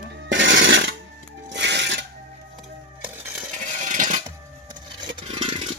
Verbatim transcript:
(no speech)